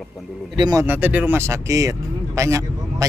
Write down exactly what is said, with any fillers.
Dulu. Jadi mau nanti di rumah sakit, banyak